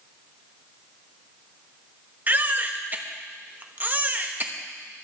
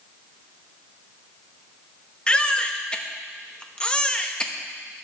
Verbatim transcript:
(no speech)